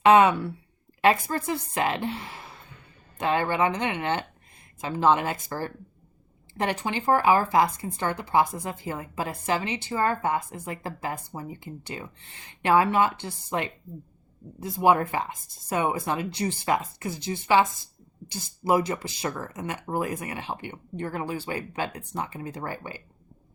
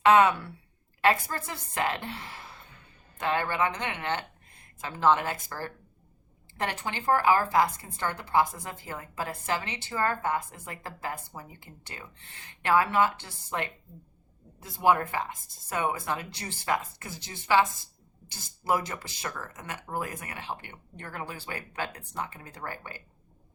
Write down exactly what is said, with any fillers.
Um, experts have said, that I read on the internet, so I'm not an expert, that a twenty-four hour fast can start the process of healing, but a seventy-two hour fast is like the best one you can do. Now, I'm not just like this water fast, so it's not a juice fast, because juice fast just load you up with sugar, and that really isn't going to help you. You're going to lose weight, but it's not going to be the right weight.